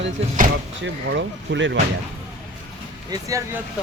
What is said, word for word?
বাংলাদেশের সবচেয়ে বড় ফুলের বাজার, এশিয়ার বৃহত্তম।